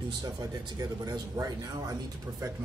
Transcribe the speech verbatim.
do stuff like that together. But as of right now, I need to perfect my